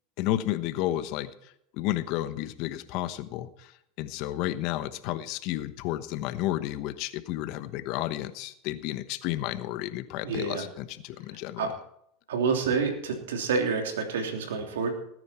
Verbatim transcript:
And ultimately, the goal is like we want to grow and be as big as possible. And so right now, it's probably skewed towards the minority, which if we were to have a bigger audience, they'd be an extreme minority and we'd probably pay less Yeah. attention to them in general. Uh, I will say to to set your expectations going forward,